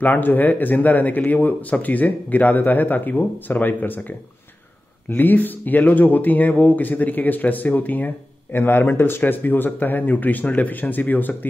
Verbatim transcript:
Plant जो है जिंदा रहने के लिए वो सब चीजें गिरा देता है ताकि वो सर्वाइव कर सके। लीव्स येलो जो होती हैं वो किसी तरीके के स्ट्रेस से होती हैं, एनवायरमेंटल स्ट्रेस भी हो सकता है, न्यूट्रिशनल डेफिशिएंसी भी हो सकती है।